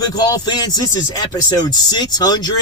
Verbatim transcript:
All fans, this is episode six hundred